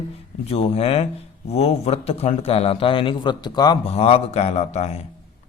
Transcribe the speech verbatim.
जो है वो वृत्तखंड कहलाता है, यानी कि वृत्त का भाग कहलाता है।